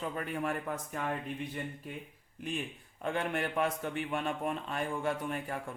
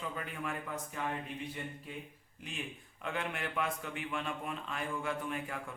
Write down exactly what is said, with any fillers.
property हमारे पास क्या है डिवीजन के लिए, अगर मेरे पास कभी वन अपॉन आई होगा तो मैं क्या करूँ